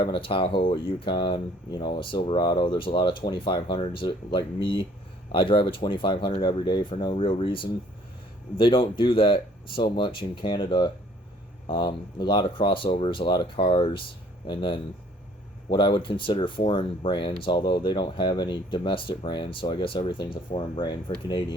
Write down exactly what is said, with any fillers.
Having a Tahoe, a Yukon, you know, a Silverado. There's a lot of twenty-five hundreds like me. I drive a twenty-five hundred every day for no real reason. They don't do that so much in Canada. Um, a lot of crossovers, a lot of cars, and then what I would consider foreign brands, although they don't have any domestic brands, so I guess everything's a foreign brand for Canadians.